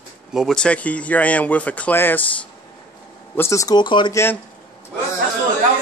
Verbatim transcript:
Mobile Tech, he, here I am with a class. What's the school called again?